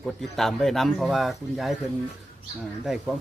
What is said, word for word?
กดติดตามไว้นำเพราะว่าคุณยายเพิ่นได้ความ